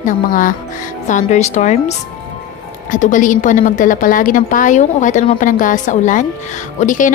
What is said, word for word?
ng mga thunderstorms. At ugaliin po na magdala palagi ng payong o kahit anumang pananggas sa ulan, o di kayo